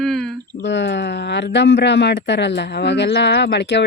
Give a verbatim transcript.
ಅರ್ಧಂಬ್ರ ಮಾಡ್ತಾರಲ್ಲ ಅವಾಗೆಲ್ಲ ಮೊಳಕೆ